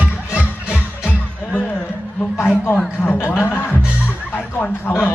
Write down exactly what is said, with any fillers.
มึงมึงไปก่อนเขาวะไปก่อนเขา